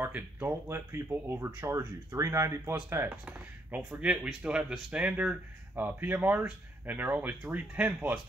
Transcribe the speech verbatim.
market. Don't let people overcharge you. three ninety plus tax. Don't forget, we still have the standard uh, P M Rs, and they're only three ten plus